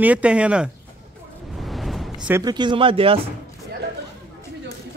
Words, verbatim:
Bonita, hein, Renan? Sempre quis uma dessa.